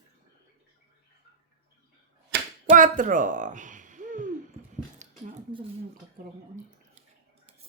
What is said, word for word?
Cuatro.